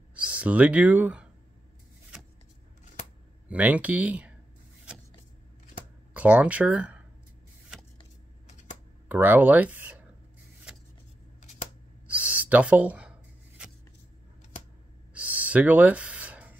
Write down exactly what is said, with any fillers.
Sliggoo, Mankey, Clauncher, Growlithe, Stuffle, Sigilyph,